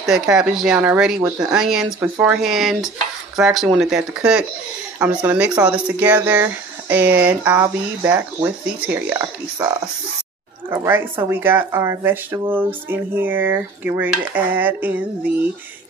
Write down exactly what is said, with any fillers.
the cabbage down already with the onions beforehand because I actually wanted that to cook. I'm just going to mix all this together and I'll be back with the teriyaki sauce. Alright, so we got our vegetables in here. Get ready to add in the